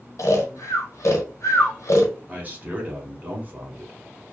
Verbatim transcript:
I stared at him, dumbfounded.